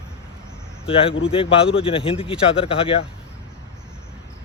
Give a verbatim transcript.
तो चाहे गुरु तेग बहादुर हो, जिन्हें हिंद की चादर कहा गया,